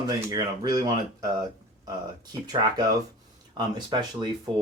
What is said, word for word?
something you're going to really want to uh, uh, keep track of, um, especially for